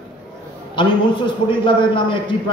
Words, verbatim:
আমি মনসুর স্পোর্টিং ক্লাবের নামে একটি